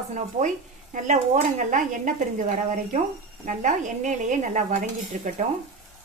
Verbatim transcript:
வாசனை போய் நல்லா ஓரங்கள்லாம் எண்ணெய் பிரிஞ்சு வர வரைக்கும் நல்லா எண்ணெயிலேயே நல்லா வதங்கிட்டு இருக்கட்டும்.